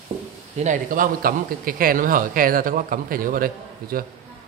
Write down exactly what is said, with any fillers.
Thế này thì các bác mới cắm cái, cái khe nó mới hở cái khe ra cho các bác cắm thẻ nhớ vào đây, được chưa?